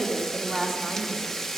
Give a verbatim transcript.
and last nine minutes.